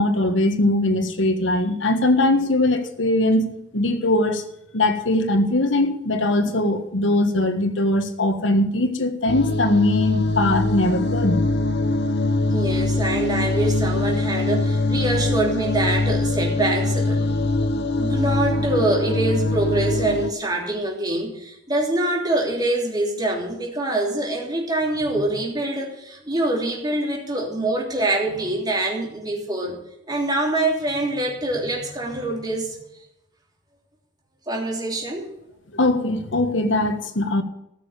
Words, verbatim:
not always move in a straight line, and sometimes you will experience detours that feel confusing, but also those uh, detours often teach you things the main path never could. Yes, and I wish someone had reassured me that setbacks do not uh, erase progress, and starting again does not uh, erase wisdom, because every time you rebuild you rebuild with more clarity than before. And now, my friend, let uh, let's conclude this conversation. Okay, okay, that's not.